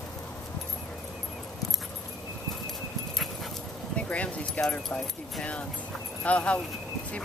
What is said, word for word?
I think Ramsey's got her by a few pounds. How, how, see